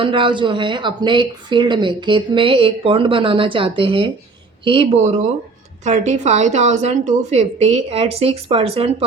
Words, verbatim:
मोहन राव जो है अपने एक फील्ड में खेत में एक पॉन्ड बनाना चाहते हैं। ही बोरो thirty five thousand to fifty eight six percent